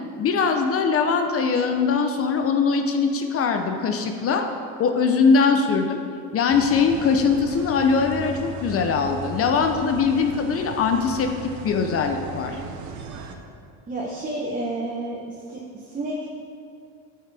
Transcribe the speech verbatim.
Biraz da lavanta yağından sonra onun o içini çıkardım kaşıkla. O özünden sürdüm. Yani şeyin kaşıntısını aloe vera çok güzel aldı. Lavantada bildiğim kadarıyla antiseptik bir özellik var. Ya şey, e, sinek